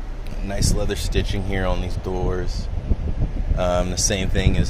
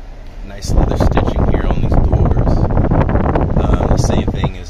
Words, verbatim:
Nice leather stitching here on these doors. Um, the same thing as